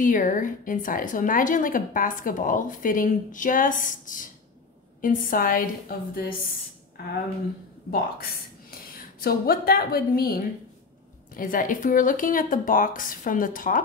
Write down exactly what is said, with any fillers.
clear inside. So imagine like a basketball fitting just inside of this um, box. So what that would mean is that if we were looking at the box from the top,